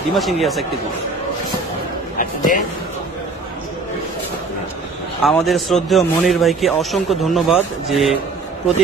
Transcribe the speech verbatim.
ডিমাশিঙ্গি আছে এক কেজি। আমাদের শ্রদ্ধেয় মনির ভাইকে অসংখ্য ধন্যবাদ যে